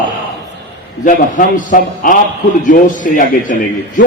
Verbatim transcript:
जब हम सब आप खुद जोश से आगे चलेंगे। जो